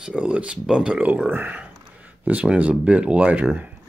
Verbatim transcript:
So let's bump it over. This one is a bit lighter.